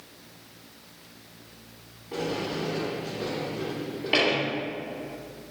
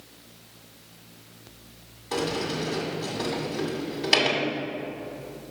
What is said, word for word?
(no speech)